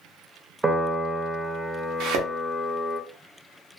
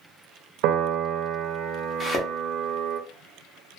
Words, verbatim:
(no speech)